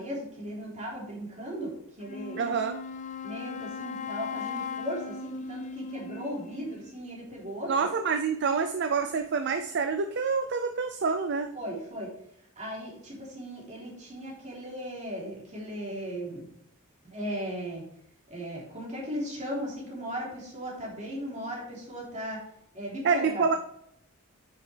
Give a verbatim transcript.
mesmo, que ele não tava brincando, que ele uhum. meio que assim, tava fazendo força, assim, tanto que quebrou o vidro, assim, e ele pegou. Nossa, mas então esse negócio aí foi mais sério do que eu tava pensando, né? Foi, foi. Aí, tipo assim, ele tinha aquele, aquele, é, é, como que é que eles chamam, assim, que uma hora a pessoa tá bem, uma hora a pessoa tá é, bipolar. É, bipolar.